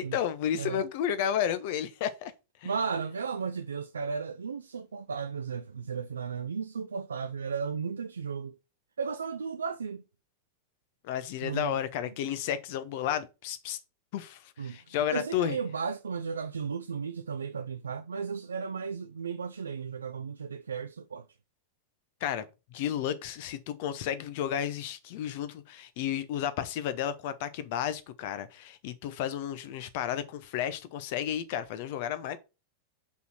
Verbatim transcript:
Então, por isso é. mesmo que eu jogava não com ele. Mano, pelo amor de Deus, cara, era insuportável o Zero Final, era insuportável, era muito antijogo. Eu gostava do, do Asilo. O Asilo é da hora, cara, aquele insectzão bolado, pss, pss, puf, hum. joga eu na torre. Eu meio básico, mas eu jogava de Lux no mid também pra brincar, mas eu era mais meio bot lane, eu jogava muito A D Carry e suporte. Cara, de Lux, se tu consegue jogar as skills junto e usar a passiva dela com ataque básico, cara, e tu faz uns, umas paradas com flash, tu consegue aí, cara, fazer um jogar a mais.